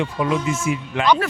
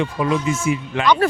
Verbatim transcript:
follow দিছি, আপনি